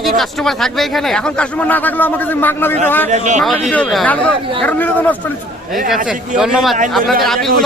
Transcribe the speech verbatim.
কি কাস্টমার থাকবে এখানে? এখন কাস্টমার না থাকলে আমাকে যে মাগনা দিতে হয়, মাগনা দিতে হবে, নাহলে তো এরকম নিলে তো নষ্ট। ঠিক আছে, ধন্যবাদ আপনাদের আপিল।